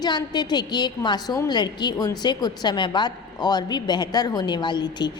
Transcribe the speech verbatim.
जानते थे कि एक मासूम लड़की उनसे कुछ समय बाद और भी बेहतर होने वाली थी।